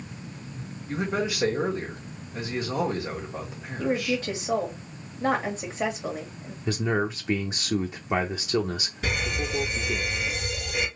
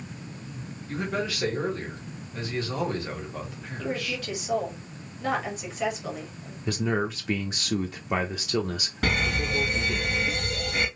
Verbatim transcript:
You had better say earlier, as he is always out about the parish. He rebuked his soul, not unsuccessfully. His nerves being soothed by the stillness, the boat began.